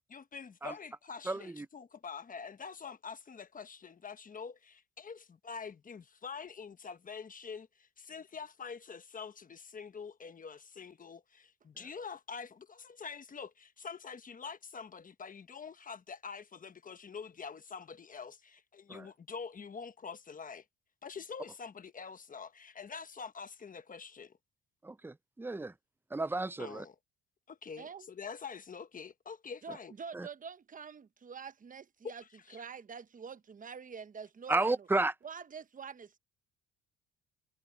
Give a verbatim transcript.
You've been I'm, very I'm telling passionate to you, talk about her, and that's why I'm asking the question that, you know, if by divine intervention, Cynthia finds herself to be single and you are single, do yeah, you have eye for? Because sometimes, look, sometimes you like somebody, but you don't have the eye for them because you know they are with somebody else, and you right. w- don't, you won't cross the line. But she's not with Oh, somebody else now, and that's why I'm asking the question. okay. Yeah, yeah. And I've answered, right? Mm. Okay, Eh? so the answer is no. Okay, okay, Jo- fine. Jojo, don't come to us next year to cry that you want to marry and there's no I one. won't cry. What this one is